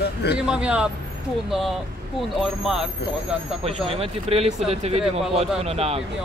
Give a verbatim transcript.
Imam ja puno, pun ormar toga, tako da... Hoćemo imati priliku da te vidimo potpuno nago.